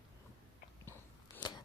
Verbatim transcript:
(no speech)